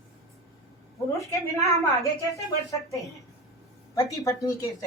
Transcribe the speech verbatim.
पुरुष के बिना हम आगे कैसे बढ़ सकते हैं पति पत्नी के